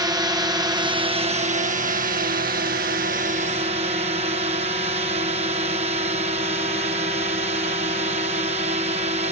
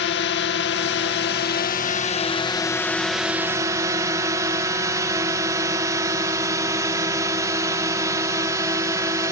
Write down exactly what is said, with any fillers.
(no speech)